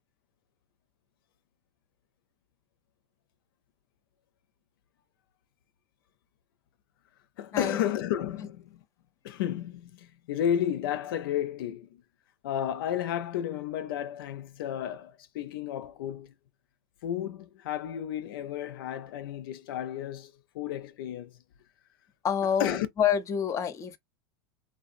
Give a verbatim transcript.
Really, that's a great tip. Uh, I'll have to remember that. Thanks. Uh, speaking of good food, have you been ever had any disastrous food experience? Oh, where do I even